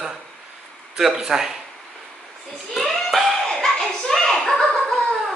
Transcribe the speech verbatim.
这个比赛。谢谢，那也是。